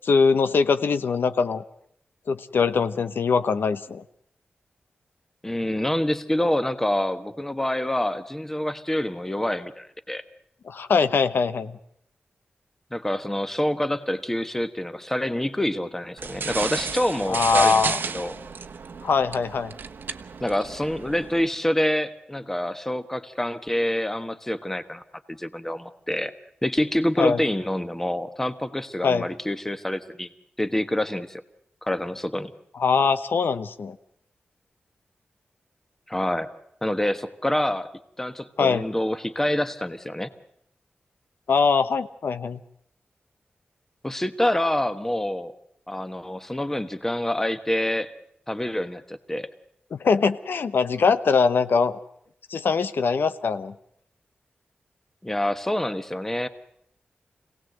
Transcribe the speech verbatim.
通の生活リズムの中の一つって言われても全然違和感ないですね。うん、なんですけど、なんか僕の場合は腎臓が人よりも弱いみたいで、はいはいはいはい。だからその消化だったり吸収っていうのがされにくい状態なんですよね。だから私腸も悪いんですけど、ああ、はいはいはい。なんかそれと一緒で、なんか消化器官系あんま強くないかなって自分で思って、で、結局プロテイン飲んでもタンパク質があんまりはい。吸収されずに出ていくらしいんですよ。体の外に。ああ、そうなんですね。はい。なのでそこから一旦ちょっとはい。運動を控え出したんですよね。ああ、はいはいはい。そしたら、もう、あの、その分時間が空いて食べるようになっちゃって、まあ時間あったらなんか口寂しくなりますからね。いやー、そうなんですよね。